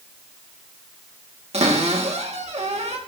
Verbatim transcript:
(no speech)